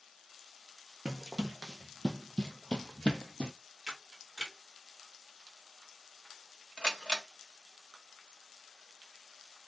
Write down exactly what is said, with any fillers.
(no speech)